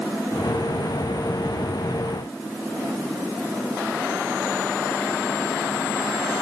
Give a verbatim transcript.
(no speech)